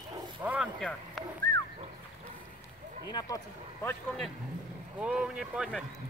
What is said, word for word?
Volám ťa. Ina, poď, poď ku mne. Ku mne, poďme.